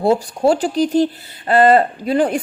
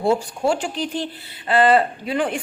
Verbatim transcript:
Hopes खो चुकी थी। You know